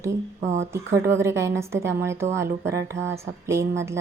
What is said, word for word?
तिखट वगैरे काही नसतं त्यामुळे तो आलू पराठा असा प्लेनमधला